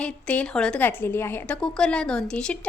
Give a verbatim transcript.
तेल हळद घातलेली आहे. आता कुकरला दोन तीन शिट्ट्या